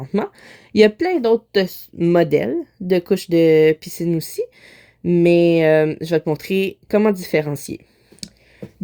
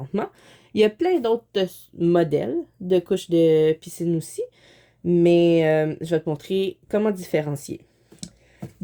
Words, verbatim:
Il y a plein d'autres modèles de couches de piscine aussi, mais euh, je vais te montrer comment différencier.